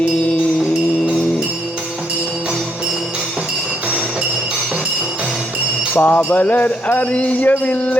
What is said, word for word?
பாவலர் அறியவில்லை